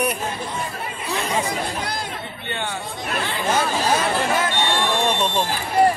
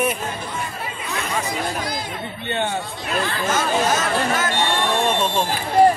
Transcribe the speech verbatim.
Oh,